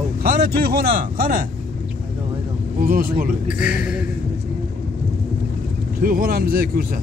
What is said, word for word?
Qani to'yxona, qani? O'zing bo'lib. To'yxonamizni ko'rsat.